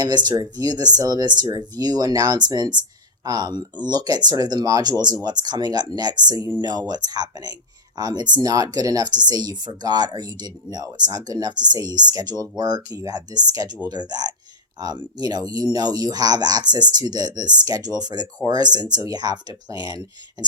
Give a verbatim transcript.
Canvas, to review the syllabus, to review announcements, um, look at sort of the modules and what's coming up next so you know what's happening. Um, it's not good enough to say you forgot or you didn't know. It's not good enough to say you scheduled work, you had this scheduled or that. Um, you know, you know, you have access to the, the schedule for the course, and so you have to plan and